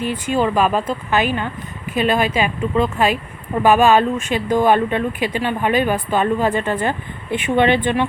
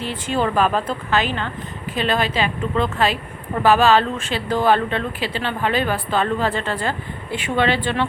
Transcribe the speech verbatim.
দিয়েছি। ওর বাবা তো খাই না, খেলে হয়তো এক টুকরো খাই। ওর বাবা আলু সেদ্ধ আলু টালু খেতে না ভালোই বাসতো, আলু ভাজা টাজা। এই সুগারের জন্য